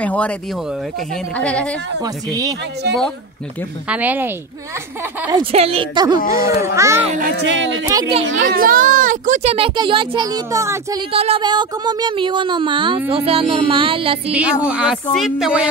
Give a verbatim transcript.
Mejores, dijo, es que Henry. Pues sí. ¿Vos? ¿El qué? A ver, ahí. El Chelito. Ah, la Chela. Es que, no, escúcheme, es que yo al Chelito, al Chelito lo veo como mi amigo nomás. O sea, normal, así. Dijo, así te voy a